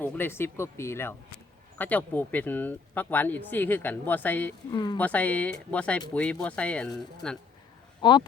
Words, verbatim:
ปลูกได้สิบกว่าปีแล้วเขาเจ้าปลูกเป็นผักหวานอินทรีย์คือกันบ่ใส่บ่ใส่บ่ใส่ปุ๋ยบ่ใส่อันนั่นอ๋อ